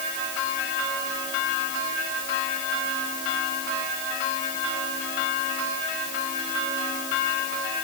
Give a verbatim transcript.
(no speech)